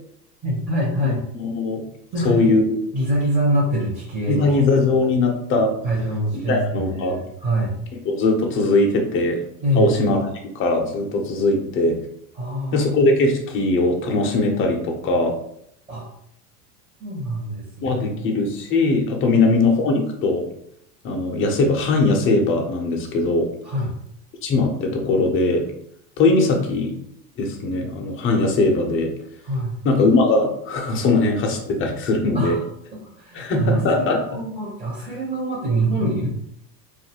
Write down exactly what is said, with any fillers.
はいはい。もうそういうギザギザになってる地形のギザギザ状になった会場の地形でみたいなのすね。がはい。結構ずっと続いてて、え青え。島ら辺からずっと続いて、で、そこあで景色を楽しめたりとかあ。あ、そうなんですはでね。きるし、あと南の方に行くと、あの、野生場、半野生場なんですけど、はい。内間ってところで、都井岬ですね、あの、半野生場で、はい。なんか馬がその辺走ってたりするんで、あ、野生の馬、野生の馬って日本にいる？